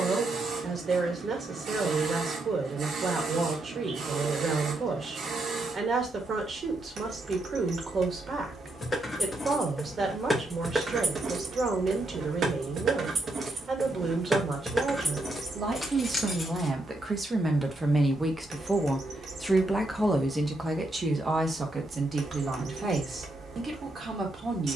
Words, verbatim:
Well, as there is necessarily less wood in a flat-walled tree than in a round bush, and as the front shoots must be pruned close back, it follows that much more strength is thrown into the remaining wood, and the blooms are much larger. Light from the swing lamp that Chris remembered from many weeks before threw black hollows into Claggett Chew's eye sockets and deeply lined face. I think it will come upon you